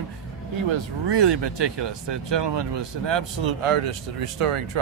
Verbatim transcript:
He was really meticulous. The gentleman was an absolute artist at restoring trucks.